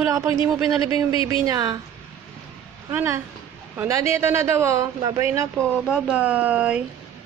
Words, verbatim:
Wala kapag hindi mo pinalibing yung baby niya. Ano? O, daddy, ito na daw, oh. Bye-bye na po. Bye-bye.